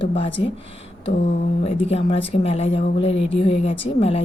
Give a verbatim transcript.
তো বাজে। তো এদিকে আমরা আজকে মেলায় যাব বলে রেডি হয়ে গেছি। মেলায়